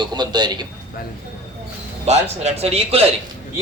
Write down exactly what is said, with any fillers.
നോക്കുമ്പോൾ എന്തായിരിക്കും? ബാലൻസ് രണ്ട് സൈഡ് ഈക്വൽ ആയിരിക്കും.